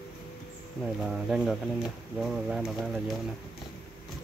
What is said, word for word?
Này là rang được anh em nha, vô là ra mà ra là vô nè.